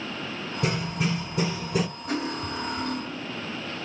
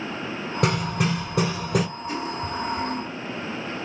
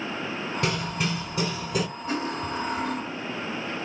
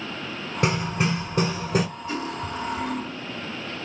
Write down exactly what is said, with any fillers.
(no speech)